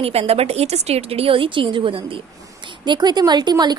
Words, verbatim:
नहीं पैंदा, बट ये स्टेट जी चेंज हो जाती है। देखो इतने मल्टी मॉलिक्यूलर